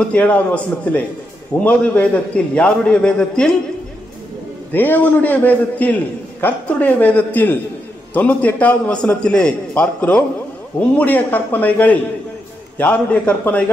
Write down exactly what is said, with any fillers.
இருபத்தி ஏழாவது வசனத்திலே உமது வேதத்தில், யாருடைய வேதத்தில்? தேவனுடைய வேதத்தில், கர்த்தருடைய வேதத்தில். தொண்ணூத்தி எட்டாவது வசனத்திலே பார்க்கிறோம், உம்முடைய கற்பனைகள். யாருடைய கற்பனைகள்?